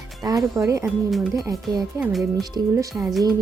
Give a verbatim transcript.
তারপরে আমি এর মধ্যে একে একে আমাদের মিষ্টিগুলো সাজিয়ে